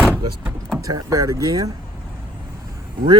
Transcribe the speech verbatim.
Let's tap that again. Real